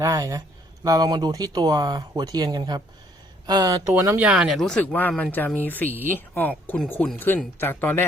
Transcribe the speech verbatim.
ได้นะเราลองมาดูที่ตัวหัวเทียนกันครับเอ่อตัวน้ำยาเนี่ยรู้สึกว่ามันจะมีสีออกขุ่นๆขึ้นจากตอนแรก